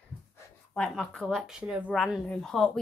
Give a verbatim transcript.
like my collection of random Hot Wheels